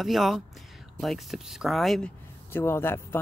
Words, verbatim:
Love y'all. Like, subscribe, do all that fun.